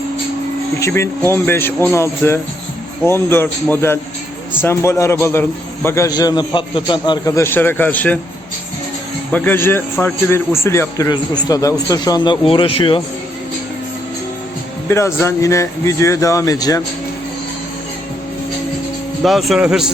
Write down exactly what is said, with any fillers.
iki bin on beş, on altı, on dört model sembol arabaların bagajlarını patlatan arkadaşlara karşı bagajı farklı bir usul yaptırıyoruz ustada. Usta şu anda uğraşıyor. Birazdan yine videoya devam edeceğim. Daha sonra hırsız